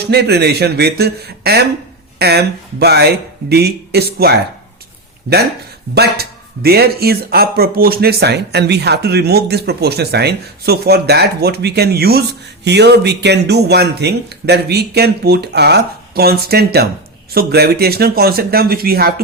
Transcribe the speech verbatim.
proportionate relation with mm by d square. Done. But there is a proportionate sign and we have to remove this proportionate sign. So for that, what we can use here, we can do one thing, that we can put a constant term. So gravitational constant term which we have to